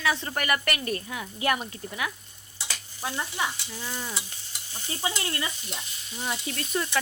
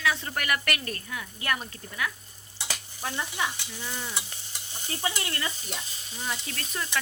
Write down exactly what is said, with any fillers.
पन्नास रुपयाला पेंडी. हा घ्या मग किती पण. हा पन्नास ला. हा ती पण हिरवी नसती. हा ती बी सुरकट